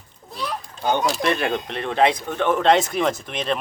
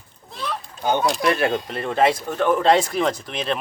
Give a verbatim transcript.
ওখানে প্লেট রাখো, প্লেট ওটা আইস ওটা ওটা আইসক্রিম আছে, তুমি এটা